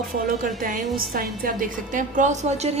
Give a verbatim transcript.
follow करते आए उस साइन से आप देख सकते हैं क्रॉस वॉचर